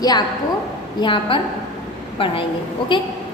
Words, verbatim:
ये आपको यहाँ पर पढ़ाएंगे। ओके।